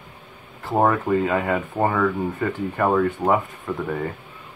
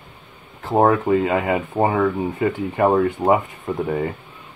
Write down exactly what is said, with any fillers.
calorically I had four hundred fifty calories left for the day.